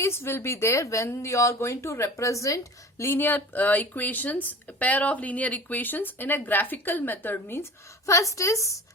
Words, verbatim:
will be there when you are going to represent linear uh, equations, a pair of linear equations in a graphical method. Means first is